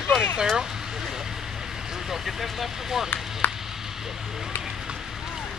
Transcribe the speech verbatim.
Got it, Sarah. Here we go. Get them left to work.